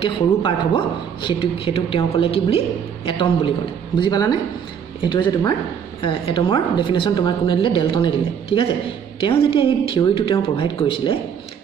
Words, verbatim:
কে সৰু পাৰ্ট হ'ব হেতু হেতু তেওঁ কলে কি বুলি এটম বুলি কলে বুজি পালানে এটো হৈছে তোমাৰ এটমৰ ডেফিনেশন তোমাৰ কোনে দিলে ডেলটনে দিলে ঠিক আছে তেওঁ যেতিয়া এই থিওৰিটো তেওঁ প্ৰভাইড কৰিছিলে